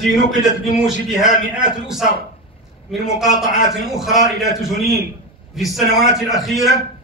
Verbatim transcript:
نقلت بموجبها مئات الأسر من مقاطعات أخرى إلى تجنين في السنوات الأخيرة